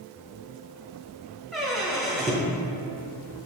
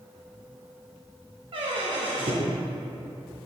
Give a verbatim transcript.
(no speech)